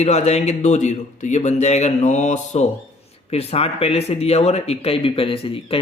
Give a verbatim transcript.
Zero आ जाएंगे दो zero, तो ये बन जाएगा नौ सौ। फिर साठ पहले से दिया हुआ है, इक्कीस भी पहले से दी,